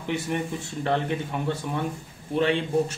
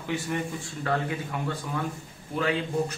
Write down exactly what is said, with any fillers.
आपको इसमें कुछ डाल के दिखाऊंगा सामान। पूरा ये बॉक्स